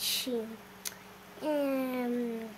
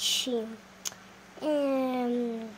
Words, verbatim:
cinque. Um,